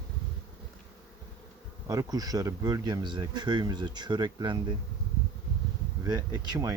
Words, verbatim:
Arı kuşları bölgemize, köyümüze çöreklendi ve Ekim ayı